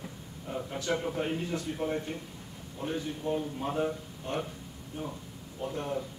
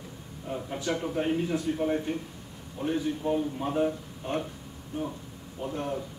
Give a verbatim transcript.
uh, concept of the indigenous people, I think, always we call Mother Earth, you know, or the